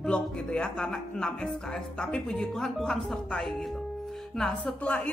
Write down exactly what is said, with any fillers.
blok gitu ya, karena enam S K S. Tapi puji Tuhan, Tuhan sertai gitu. Nah setelah itu